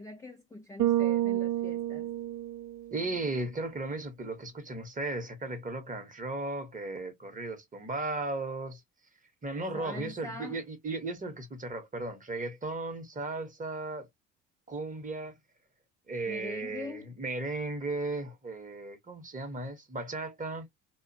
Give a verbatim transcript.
la que escuchan ustedes en las fiestas. Y creo que lo mismo que lo que escuchan ustedes, acá le colocan rock, eh, corridos tumbados. No, no rock, yo soy, Salsa, yo, yo- yo- yo soy el que escucha rock, perdón. Reggaetón, salsa, cumbia, merengue. eh, merengue, eh, ¿cómo se llama? Es bachata.